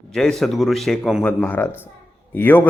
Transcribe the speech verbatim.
जय सद्गुरू शेख मोहम्मद महाराज योग